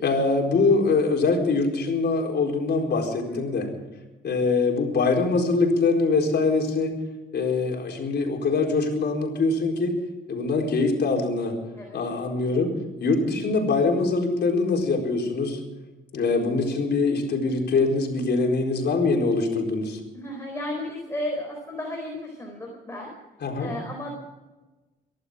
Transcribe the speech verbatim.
Eee, bu, eee, özellikle yurt dışında olduğundan bahsettin de, eee, bu bayram hazırlıklarını vs.si, eee, şimdi o kadar coşkulu anlatıyorsun ki, e, bundan keyif de aldığını Hı a hı. anlıyorum. Yurt dışında bayram hazırlıklarını nasıl yapıyorsunuz? Eee, bunun için bir, işte, bir ritüeliniz, bir geleneğiniz var mı yeni oluşturduğunuz? Hı hı. Yani, biz, eee, aslında daha yeni taşındım ben, Hı eee, hı. ama